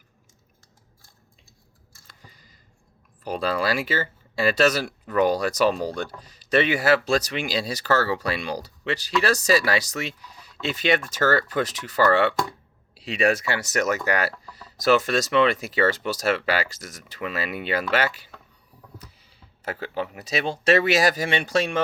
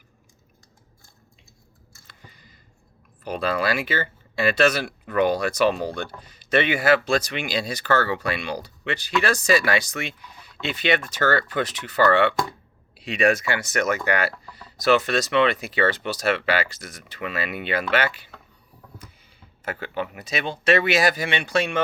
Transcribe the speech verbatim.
Fold down the landing gear, and it doesn't roll, it's all molded. There you have Blitzwing in his cargo plane mold, which he does sit nicely. If you have the turret pushed too far up, he does kind of sit like that. So for this mode, I think you are supposed to have it back because there's a twin landing gear on the back. If I quit bumping the table, there we have him in plane mode.